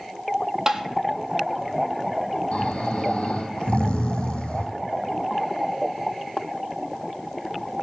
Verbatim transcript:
(no speech)